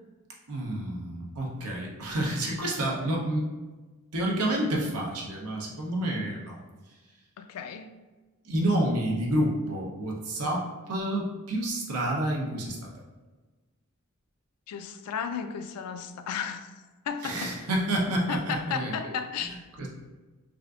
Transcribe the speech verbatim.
Mhmm, okay. Sì, questa no mhmm, teoricamente è facile, ma secondo me no. Okay. I nomi di gruppo WhatsApp più strana in cui sei stata. Più strana in cui sono sta Ques